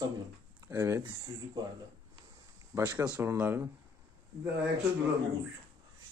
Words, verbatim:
tutamıyorum. Evet. Güçsüzlük vardı. Başka sorunların? Bir ayakta duramıyorum.